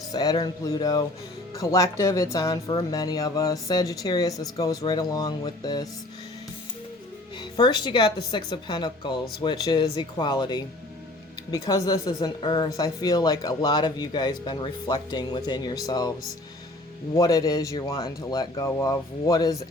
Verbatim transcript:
Saturn, Pluto. Collective, it's on for many of us. Sagittarius, this goes right along with this. First, you got the Six of Pentacles, which is equality. Because this is an Earth, I feel like a lot of you guys been reflecting within yourselves what it is you're wanting to let go of, what is